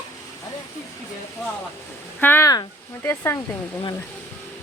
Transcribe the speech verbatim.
हां मग तेच सांगते मी तुम्हाला.